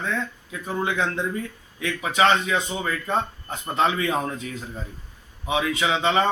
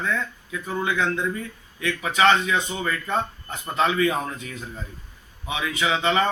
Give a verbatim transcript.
है कि करूले के अंदर भी एक पचास या सौ बेड का अस्पताल भी यहाँ होना चाहिए सरकारी, और इंशाल्लाह ताला